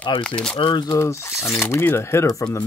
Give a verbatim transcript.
obviously an Urza's. I mean, we need a hitter from the